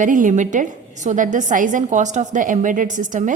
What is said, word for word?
very limited, so that the size and cost of the embedded system is